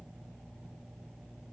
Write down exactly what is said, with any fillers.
(no speech)